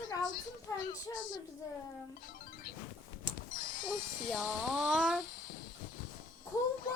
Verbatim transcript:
Altın pençe alırdım. Of ya. Kovboy